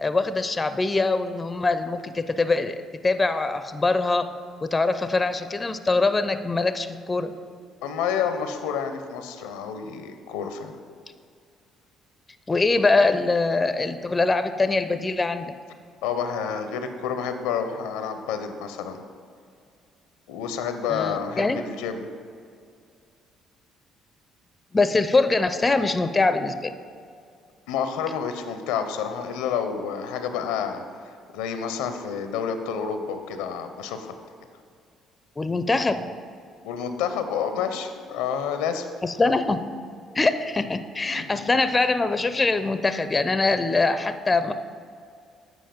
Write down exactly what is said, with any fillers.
واخده الشعبيه، وان هم ممكن تتابع تتابع اخبارها وتعرفها، فانا عشان كده مستغربه انك مالكش في الكوره. اما هي مشهوره يعني في مصر قوي كوره فين. وايه بقى ال- طب الالعاب التانيه البديله عندك؟ اه بح- غير الكوره بحب اروح العب بادل مثلا، وساعات بقى امم بحب يعني الجيم. بس الفرجه نفسها مش ممتعه بالنسبه لي. مؤخرا ما بقتش ممتعه بصراحه، الا لو حاجه بقى زي مثلا في دوري ابطال اوروبا وكده بشوفها. والمنتخب والمنتخب اه ماشي، اه لازم. اصل انا اصل انا فعلا ما بشوفش غير المنتخب، يعني انا ال- حتى